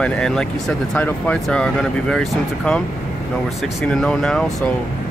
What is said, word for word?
And, and like you said, the title fights are going to be very soon to come. You know, we're sixteen and oh now, so